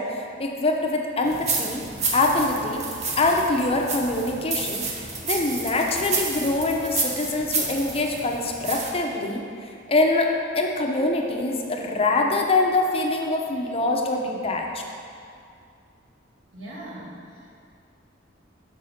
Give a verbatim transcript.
equipped with empathy, ability, and clear communication, they naturally grow into citizens who engage constructively in, in communities rather than the feeling of lost or detached. Yeah.